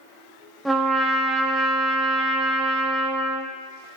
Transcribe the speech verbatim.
(no speech)